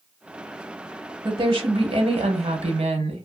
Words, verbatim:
that there should be any unhappy men